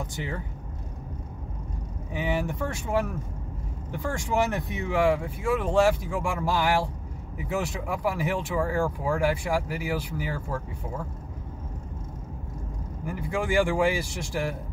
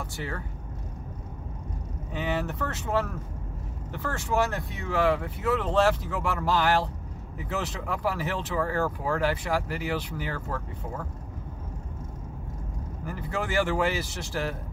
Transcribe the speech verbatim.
here. And the first one, the first one, if you uh, if you go to the left, you go about a mile. It goes to up on the hill to our airport. I've shot videos from the airport before. And then if you go the other way, it's just a